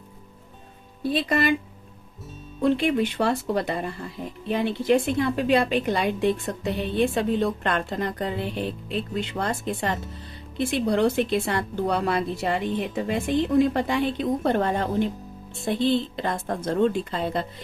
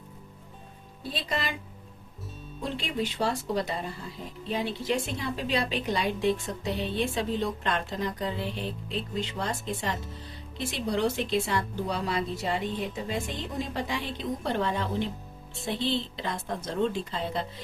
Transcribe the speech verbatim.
ये कांड उनके विश्वास को बता रहा है, यानी कि जैसे यहाँ पे भी आप एक लाइट देख सकते हैं, ये सभी लोग प्रार्थना कर रहे हैं, एक विश्वास के साथ, किसी भरोसे के साथ दुआ मांगी जा रही है। तो वैसे ही उन्हें पता है कि ऊपर वाला उन्हें सही रास्ता जरूर दिखाएगा।